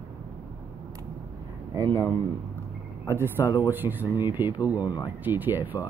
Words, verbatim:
And um, I just started watching some new people on like G T A five.